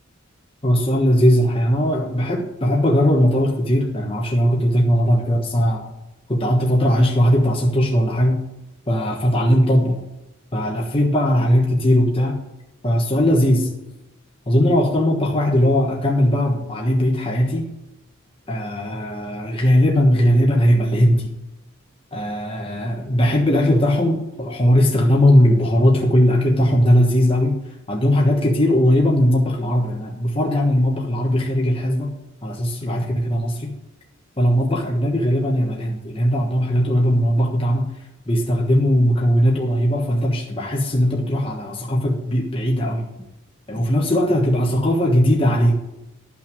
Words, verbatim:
هو السؤال لذيذ الحقيقة. أنا بحب بحب أجرب المطابخ كتير، يعني معرفش لو أنا كنت قلت لك الموضوع ده قبل كده، بس أنا كنت قعدت فترة عايش لوحدي بتاع ست أشهر ولا حاجة. ف- فاتعلمت أطبخ، فلفيت بقى على حاجات كتير وبتاع. فالسؤال لذيذ. أظن لو أختار مطبخ واحد اللي هو أكمل بقى عليه بقية حياتي، آه غالبا غالبا هيبقى الهندي. آه بحب الاكل بتاعهم، حوار استخدامهم للبهارات في كل الاكل بتاعهم ده لذيذ قوي. عندهم حاجات كتير قريبه من المطبخ العربي، يعني بفرض يعني المطبخ العربي خارج الحسبه، على اساس الواحد كده كده مصري. فلو مطبخ اجنبي غالبا يبقى الهند. الهند عندهم حاجات قريبه من المطبخ بتاعنا، بيستخدموا مكونات قريبه، فانت مش هتبقى حاسس ان انت بتروح على ثقافه بي- بعيده قوي، وفي نفس الوقت هتبقى ثقافه جديده عليك.